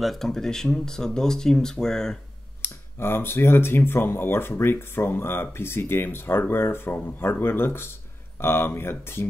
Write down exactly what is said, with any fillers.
that competition. So those teams were... Um, so you had a team from Awardfabrik, from uh, P C Games Hardware, from Hardware Lux. Um, you had Team